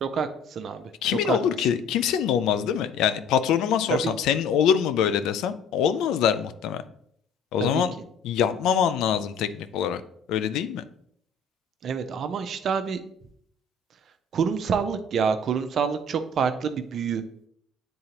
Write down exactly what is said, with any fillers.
Çok haklısın abi. Kimin Çok olur haklısın. ki? Kimsenin olmaz değil mi? Yani patronuma sorsam Tabii ki. senin olur mu böyle desem olmaz der muhtemelen. O Tabii zaman ki. yapmaman lazım teknik olarak. Öyle değil mi? Evet ama işte abi kurumsallık ya. Kurumsallık çok farklı bir büyü.